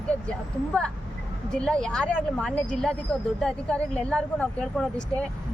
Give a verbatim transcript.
ತುಂಬ ಜಿಲ್ಲಾ ಯಾರೇ ಆಗಲಿ ಮಾನ್ಯ ಜಿಲ್ಲಾಧಿಕಾರಿ ದೊಡ್ಡ ಅಧಿಕಾರಿಗಳೆಲ್ಲರಿಗೂ ನಾವು ಕೇಳ್ಕೊಳ್ಳೋದಿಷ್ಟೇ,